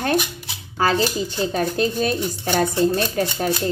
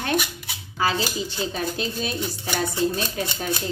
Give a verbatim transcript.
है। आगे पीछे करते हुए इस तरह से हमें प्रेस करते